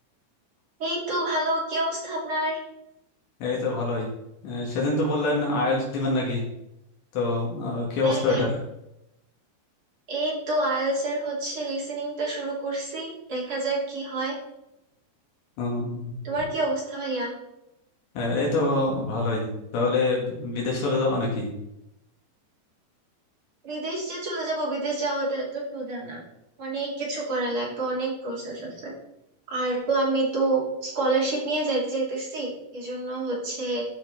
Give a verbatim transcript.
এই তো ভালো। কি অবস্থা আপনার? এই তো ভালোই। আহ, সেদিন তো বললেন আয়াত দিবেন নাকি? তো আহ, কি হুম অবস্থা হুম। এটার? এই তো আইএলটিএস এর হচ্ছে লিসেনিংটা শুরু করছি। দেখা যাক কি হয়। উম, তোমার কি অবস্থা ভাইয়া? আহ, এই তো ভালোই। তাহলে বিদেশ চলে যাবো নাকি? বিদেশ যে চলে যাব, বিদেশ যাওয়াটা তো সোজা না। অনেক কিছু করা লাগবে, অনেক প্রসেস আছে। আর তো আমি তো স্কলারশিপ নিয়ে যাইতে চাইতেছি। এজন্য হচ্ছে